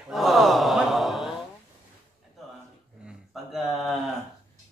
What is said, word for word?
Oh. Ito ah. Pag uh,